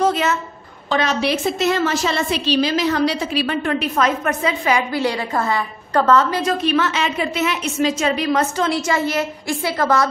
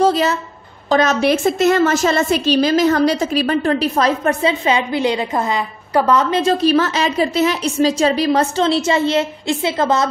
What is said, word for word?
हो गया। और आप देख सकते हैं माशाल्लाह से कीमे में हमने तकरीबन पच्चीस परसेंट फैट भी ले रखा है। कबाब में जो कीमा ऐड करते हैं इसमें चर्बी मस्ट होनी चाहिए, इससे कबाब